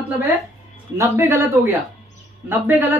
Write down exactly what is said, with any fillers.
मतलब है नब्बे गलत हो गया, नब्बे गलत